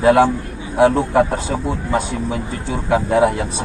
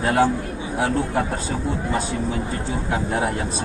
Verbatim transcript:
Dalam uh, luka tersebut masih mencucurkan darah yang